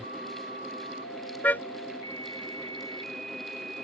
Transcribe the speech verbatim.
(no speech)